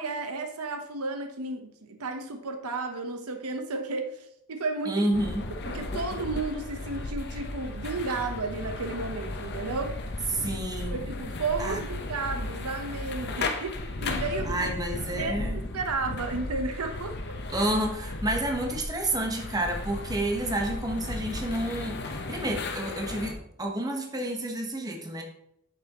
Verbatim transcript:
essa é a fulana que, que tá insuportável, não sei o que, não sei o que. E foi muito uhum. porque todo mundo se sentiu, tipo, vingado ali naquele momento, entendeu? Sim. Foi tipo, fomos vingados, amém. E veio Ai, mas é... eu esperava, entendeu? Uhum. Mas é muito estressante, cara, porque eles agem como se a gente não... Primeiro, eu, eu tive algumas experiências desse jeito, né?